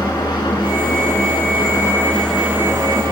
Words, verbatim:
(no speech)